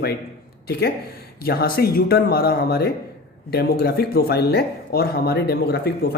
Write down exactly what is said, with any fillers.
ठीक है, यहाँ से यू टर्न मारा हमारे डेमोग्राफिक प्रोफाइल ने और हमारे डेमोग्राफिक प्रोफाइल